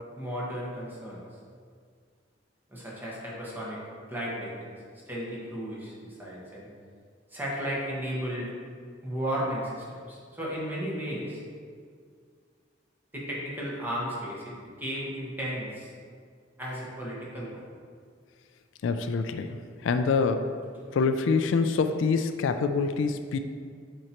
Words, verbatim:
modern concerns, such as hypersonic glide planes, stealthy cruise missiles, and satellite-enabled warning systems. So, in many ways, the technical arms race it became intense as a political one. Absolutely. And the proliferations of these capabilities speak